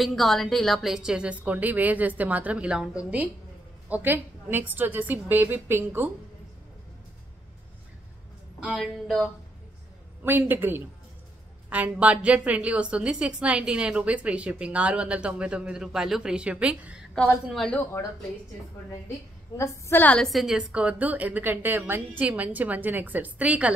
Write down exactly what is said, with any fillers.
Ring కావాలంటే ఇలా place చేసేసుకోండి, వేర్ చేస్తే మాత్రం ఇలా ఉంటుంది. ఓకే, నెక్స్ట్ వచ్చేసి baby pink and mint green and budget friendly వస్తుంది. Six ninety nine rupees free shipping, ఆరు వందల తొంభై తొమ్మిది రూపాయలు ఫ్రీ షిప్పింగ్. కావాల్సిన వాళ్ళు ఆర్డర్ ప్లేస్ చేసుకోండి. ఇంకా అస్సలు ఆలస్యం చేసుకోవద్దు, ఎందుకంటే మంచి మంచి మంచి నెక్ సెట్స్ త్రీ కలర్